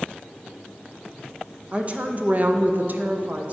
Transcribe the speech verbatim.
I turned around with a terrified